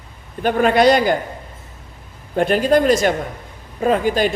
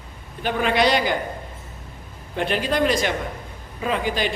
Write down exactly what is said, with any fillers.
Kita pernah kaya enggak? Badan kita milik siapa? Roh kita